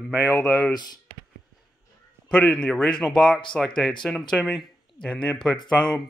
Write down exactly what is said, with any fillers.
mail those, put it in the original box like they had sent them to me, and then put foam